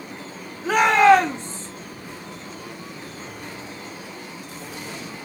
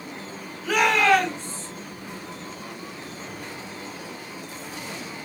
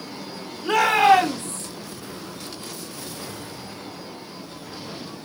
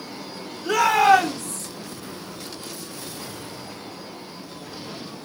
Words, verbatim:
Lance!